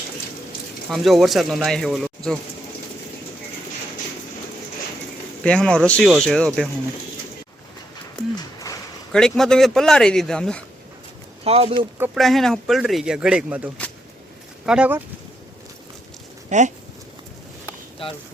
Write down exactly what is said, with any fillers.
આમ જો વરસાદનો નાય છે ઓલો જો ભેંસનો રસીઓ છે તો ભેંસનો ઘડીકમાં તો મેં પલારી દીધા આમ જો ખાવા બધું કપડાં છે ને પલરી ગયા ઘડીકમાં તો કાઢા કર હે સારું